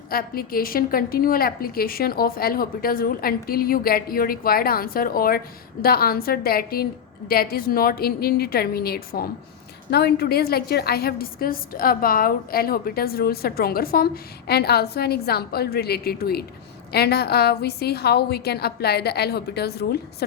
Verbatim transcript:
application continual application of L'Hopital's rule until you get your required answer or the answer that in that is not in indeterminate form. Now in today's lecture I have discussed about L'Hopital's rule stronger form and also an example related to it, and uh, we see how we can apply the L'Hopital's rule